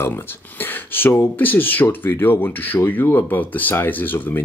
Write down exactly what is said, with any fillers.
helmets. So this is a short video. I want to show you about the sizes of the mini